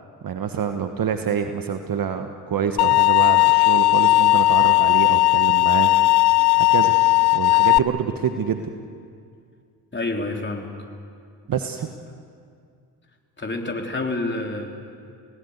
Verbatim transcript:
يعني مثلا لو طلع سايح مثلا طلع كويس او حاجه بعد الشغل خالص ممكن اتعرف عليه او اتكلم معاه هكذا. والحاجات دي برضو بتفيدني جدا. ايوه ايوه فاهمك. بس طب انت بتحاول